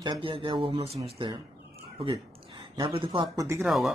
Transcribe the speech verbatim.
क्या दिया गया वो हम लोग समझते हैं। ओके, यहाँ पे देखो आपको दिख रहा होगा